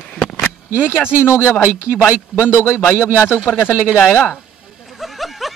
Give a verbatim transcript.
ये क्या सीन हो गया भाई की बाइक बंद हो गई भाई, अब यहाँ से ऊपर कैसे लेके जाएगा?